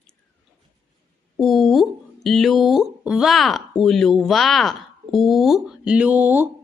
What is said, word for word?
ഉലുവ ഉലുവ ഉലുവ